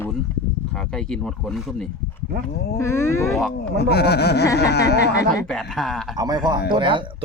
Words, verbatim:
ขุนขาไก่กินหดขนซุปนี่มันบอกมันบอกพันแปดห้าเอาไหมพ่อตัวนี้